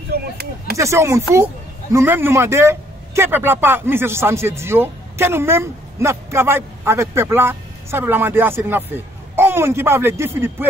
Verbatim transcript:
Monsieur c'est un monde fou. Nous-mêmes nous demandons que le peuple n'a pas mis sur ça, monsieur Dio, que nous-mêmes nous travaillons avec le peuple là, ça le peuple a demandé à ce qu'on a fait. Un monde qui va avec défi du